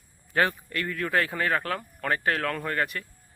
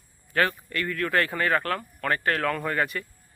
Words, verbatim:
যাই হোক, এই ভিডিওটা এখানেই রাখলাম, অনেকটাই লং হয়ে গেছে।